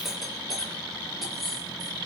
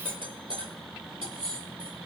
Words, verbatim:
(no speech)